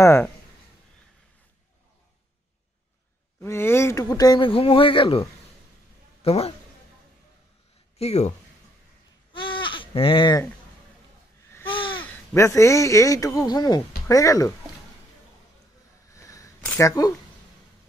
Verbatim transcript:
তুমি এইটুকু টাইমে ঘুম হয়ে গেল তোমার? কি গো? হ্যাঁ ব্যাস এই এইটুকু ঘুমু হয়ে গেল? কাকু